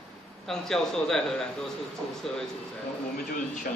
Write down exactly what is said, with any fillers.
当教授在荷兰都是住社会住宅，我们就是像。